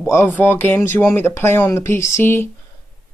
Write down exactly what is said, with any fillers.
of what games you want me to play on the P C.